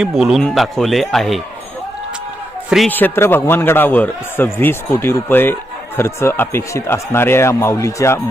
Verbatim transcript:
बोलून दाखवले आहे। श्री क्षेत्र भगवानगडावर सव्वीस कोटी रुपये खर्च अपेक्षित असणाऱ्या या माऊलीच्या